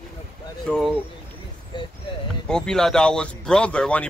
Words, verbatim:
So Obi Ladawo's brother, when he